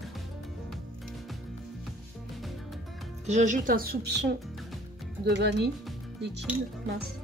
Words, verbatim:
J'ajoute un soupçon de vanille liquide, mince.